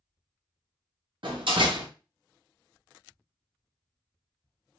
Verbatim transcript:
(no speech)